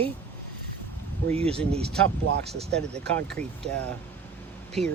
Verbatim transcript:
We're using these tough blocks instead of the concrete uh,